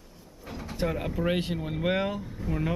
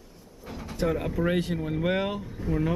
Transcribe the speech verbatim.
So the operation went well. We're not